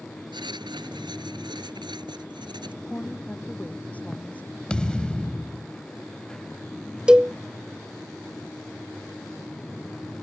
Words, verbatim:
Corner cut the width one.